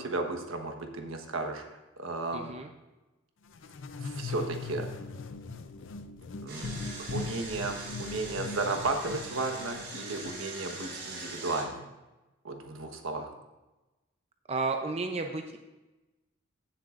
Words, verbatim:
себя быстро, может быть, ты мне скажешь. Угу. Все-таки умение, умение зарабатывать важно или умение быть индивидуальным? Вот в двух словах. А, умение быть